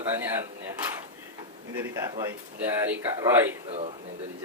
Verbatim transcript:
Pertanyaan ya. Ini dari Kak Roy. Dari Kak Roy tuh, ini dari